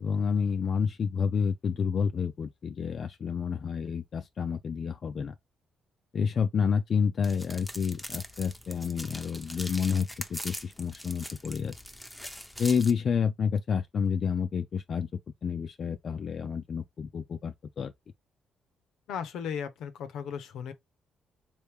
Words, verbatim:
এবং আমি মানসিকভাবেও একটু দুর্বল হয়ে পড়ছি যে আসলে মনে হয় এই কাজটা আমাকে দিয়ে হবে না। এসব নানা চিন্তায় আরকি আস্তে, আস্তে আমি আরো বে মনে হচ্ছে যে বেশি সমস্যার মধ্যে পড়ে যাচ্ছি। এই বিষয়ে আপনার কাছে আসলাম, যদি আমাকে একটু সাহায্য করতেন এই বিষয়ে তাহলে আমার জন্য খুব উপকার হতো আরকি। না আসলেই আপনার কথাগুলো শুনে